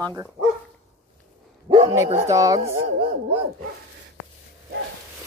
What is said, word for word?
Longer. Neighbor's dogs.